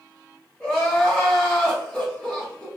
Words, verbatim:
(no speech)